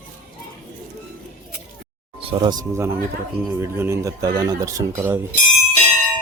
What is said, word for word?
સરસ મજાના મિત્રો તમને વિડીયોની અંદર દાદાના દર્શન કરાવી